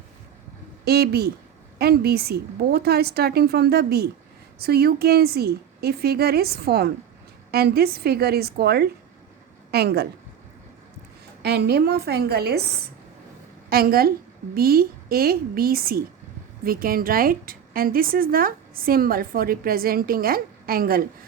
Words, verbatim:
A B and B C. Both are starting from the B. So you can see a figure is formed, and this figure is called angle. And name of angle is angle B A B C. We can write, and this is the symbol for representing an angle.